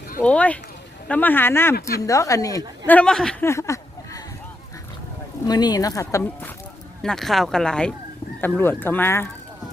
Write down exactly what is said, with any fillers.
โอ้ยเรามาหาน้ำกินดอกอันนี้เรามามื้อนี้เนาะค่ะตำนักข่าวก็หลายตำรวจก็มา